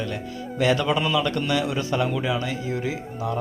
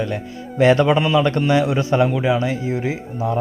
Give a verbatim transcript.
അല്ലേ വേദപഠനം നടക്കുന്ന ഒരു സ്ഥലം കൂടിയാണ് ഈ ഒരു നാറ